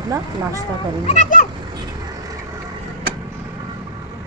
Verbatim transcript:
अपना नाश्ता करेंगे।